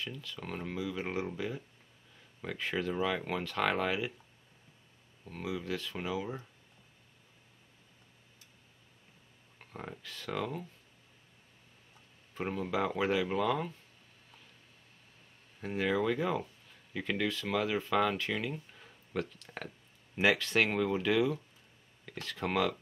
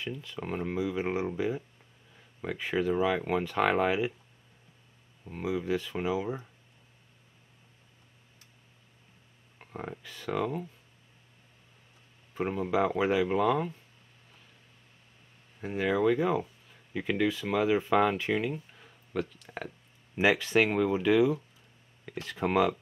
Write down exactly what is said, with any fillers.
So I'm going to move it a little bit. Make sure the right one's highlighted. We'll move this one over. Like so. Put them about where they belong. And there we go. You can do some other fine tuning. But next thing we will do is come up